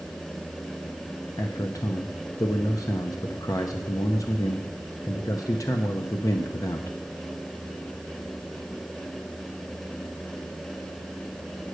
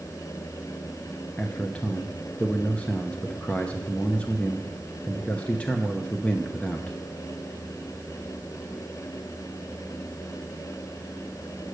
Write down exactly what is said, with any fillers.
After a time, there were no sounds but the cries of the mourners within and the gusty turmoil of the wind without.